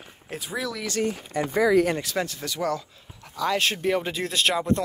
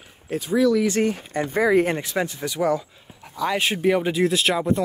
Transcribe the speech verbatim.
It's real easy and very inexpensive as well. I should be able to do this job with